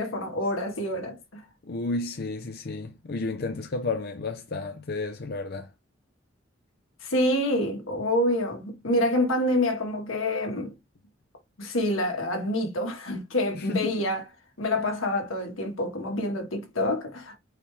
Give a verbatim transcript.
teléfono horas y horas. Uy, sí, sí, sí. Uy, yo intento escaparme bastante de eso, la verdad. Sí, obvio. Mira que en pandemia como que, mm, sí, la admito que veía, me la pasaba todo el tiempo como viendo TikTok.